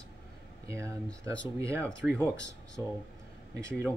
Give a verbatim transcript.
and that's what we have, three hooks. So make sure you don't